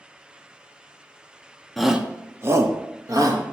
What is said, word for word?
(no speech)